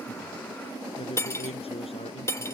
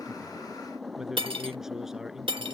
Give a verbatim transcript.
whether the eggs those are